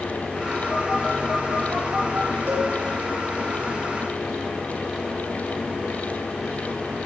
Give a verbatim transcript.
(no speech)